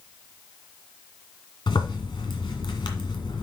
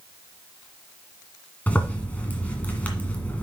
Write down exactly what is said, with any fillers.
(no speech)